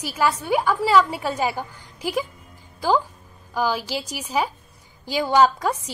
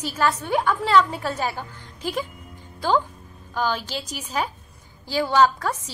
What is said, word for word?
सी class में भी अपने आप निकल जाएगा। ठीक है, तो आ, ये चीज है, ये हुआ आपका सी